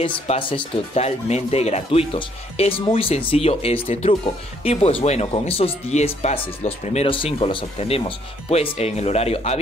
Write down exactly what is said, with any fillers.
pases totalmente gratuitos. Es muy sencillo este truco. Y pues bueno, con esos diez pases, los primeros cinco los obtenemos pues en el horario habitual.